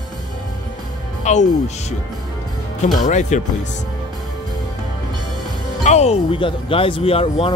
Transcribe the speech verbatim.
Oh, shoot. Come on, right here, please. Oh, we got... Guys, we are one